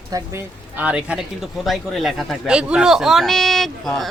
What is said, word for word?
থাকবে আর এখানে কিন্তু খোদাই করে লেখা থাকবে। এগুলো অনেক